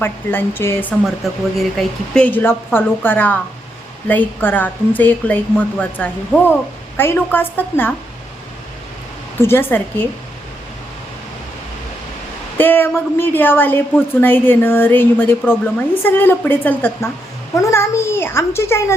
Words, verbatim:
पाटलांचे समर्थक वगैरे काही की पेजला फॉलो करा, लाईक करा, तुमचं एक लाईक महत्त्वाचं आहे. हो, काही लोक असतात ना तुझ्यासारखे, ते मग मीडियावाले पोचू नाही देणं, रेंजमध्ये प्रॉब्लेम आहे, हे सगळे लपडे चालतात ना. म्हणून आम्ही आमचे चॅनल